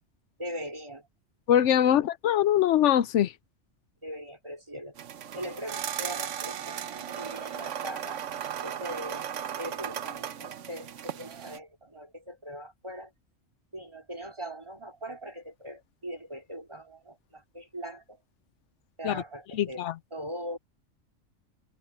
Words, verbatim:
Deberían, Porque vamos a estar claros, no, así. deberían, pero si yo le, yo le pregunté a la empresa cómo está la de, de, de, de tienen adentro, no es que se prueba afuera, sino tienen, o sea, unos afuera para que te prueben y después te buscan uno más que es blanco, o Claro, sea, para que esté delicado. todo